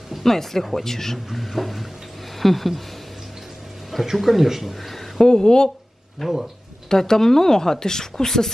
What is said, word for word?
Ну, если хочешь. Хочу, конечно. Ого! Мало. Да это много. Ты ж вкуса